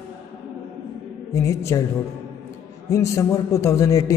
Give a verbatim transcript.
in his childhood. In summer two thousand eighteen,